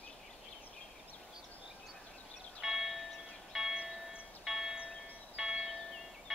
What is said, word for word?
(no speech)